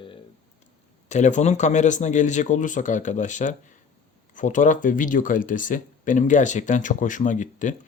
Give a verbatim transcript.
telefonun kamerasına gelecek olursak arkadaşlar, fotoğraf ve video kalitesi benim gerçekten çok hoşuma gitti.